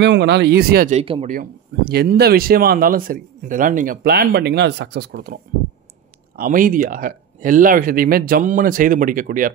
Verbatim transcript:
உங்களால் ஈஸியாக ஜெயிக்க முடியும். எந்த விஷயமா இருந்தாலும் சரி, இதெல்லாம் நீங்கள் பிளான் பண்ணிங்கன்னா அது சக்ஸஸ் கொடுத்துரும். அமைதியாக எல்லா விஷயத்தையுமே ஜம்முன்னு செய்து முடிக்கக்கூடிய